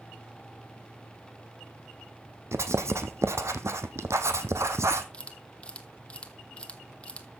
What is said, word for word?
(no speech)